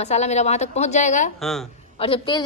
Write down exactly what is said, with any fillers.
मसाला मेरा वहां तक पहुंच जाएगा। हाँ। और जब तेल